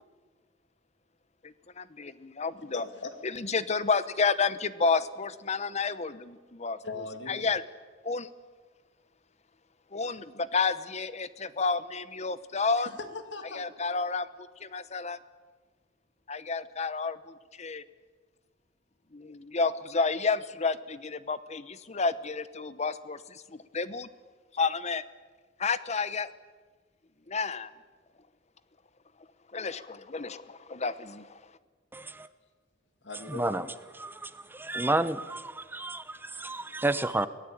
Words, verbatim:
فکر کنم بهنیا بودا. ببین چطور بازی کردم که باسپورس منو نیورده بود تو باسپورس. اگر اون اون به قضیه اتفاق نمی افتاد، اگر قرارم بود که مثلا اگر قرار بود که یاکوزایی هم صورت بگیره، با پگی صورت گرفته و باسپورسی سوخته بود خانم، حتی اگر نه ولش کن ولش کن خداحافظی. منم من مرسی خانم.